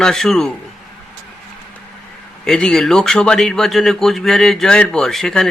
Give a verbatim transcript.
শুরু। এদিকে লোকসভা নির্বাচনে কোচবিহারের জয়ের পর সেখানে